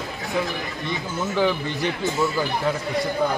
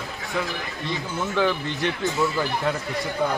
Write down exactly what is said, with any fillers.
sir ಈಗ ಮುಂದೆ B J P ಬರೋದು ಅಧಿಕಾರಕ್ಕೆ ಹೆಚ್ಚುತ್ತಾ